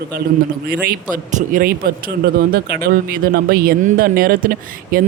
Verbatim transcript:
கலந்துணும். இறைப்பற்று இறைப்பற்றுன்றது வந்து கடவுள் மீது நம்ம எந்த நேரத்திலும் எந்த